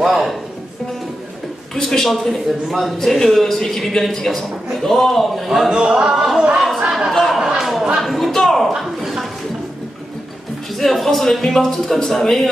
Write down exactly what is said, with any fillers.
Waouh! Plus que je suis entraîné. Vous savez le, celui qui vit bien les petits garçons? Non, Myriam. Ah non! Ah, c'est bouton! Je sais, en France, on a une mémoire toute comme ça, mais...